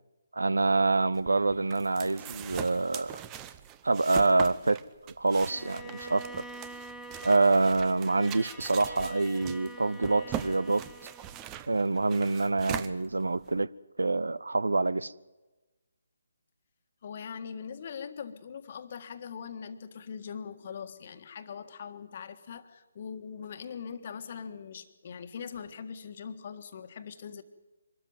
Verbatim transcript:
انا مجرد ان انا عايز آه، ابقى فت خلاص يعني مش اكتر. آه، ما عنديش بصراحة اي تفضيلات في الرياضات. آه، المهم ان انا يعني زي ما قلت لك آه، احافظ على جسمي. هو يعني بالنسبة للي انت بتقوله، فأفضل حاجة هو ان انت تروح الجيم وخلاص، يعني حاجة واضحة وانت عارفها. وبما ان ان انت مثلا مش يعني، في ناس ما بتحبش الجيم خالص وما بتحبش تنزل